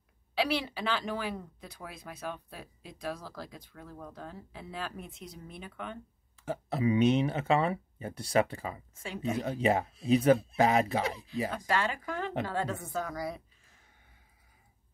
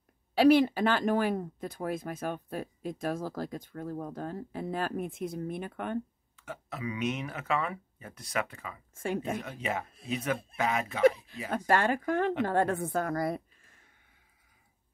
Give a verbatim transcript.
I mean, not knowing the toys myself, that it does look like it's really well done. And that means he's a Meenacon. A, a Meenacon? Yeah, Decepticon. Same thing. He's a, yeah, he's a bad guy. Yes. A Batacon? No, that doesn't sound right.